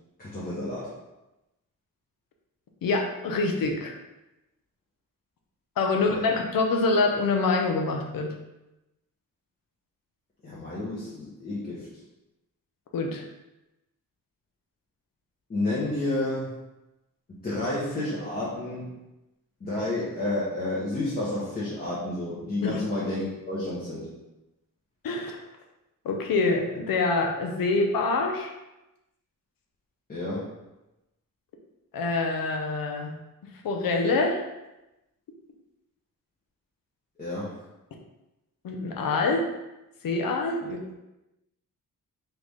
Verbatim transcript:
Kartoffelsalat. Ja, richtig. Aber nur wenn der Kartoffelsalat ohne Mayo gemacht wird. Ja, Mayo ist eh Gift. Gut. Nenn mir drei Fischarten, drei äh, äh, Süßwasserfischarten, so, die ganz normal gängig in Deutschland sind. Okay, der Seebarsch, Ja, äh, Forelle ja. und ein Aal, Seeaal.